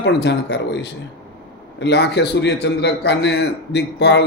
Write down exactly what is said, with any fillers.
પણ જાણકાર હોય છે. એટલે આંખે સૂર્ય ચંદ્ર, કાને દિગ્પાળ,